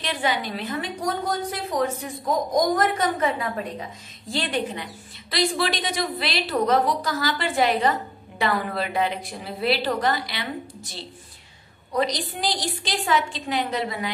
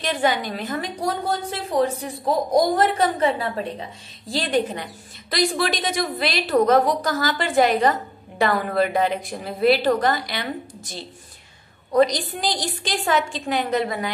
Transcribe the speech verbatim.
लेकर जाने में हमें कौन कौन से फोर्सेस को ओवरकम करना पड़ेगा ये देखना है। तो इस बॉडी का जो वेट होगा वो कहां पर जाएगा, डाउनवर्ड डायरेक्शन में। वेट होगा एम जी, और इसने इसके साथ कितना एंगल बनाया